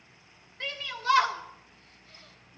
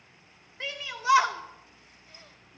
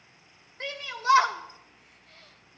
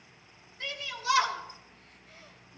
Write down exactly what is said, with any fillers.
Leave me alone!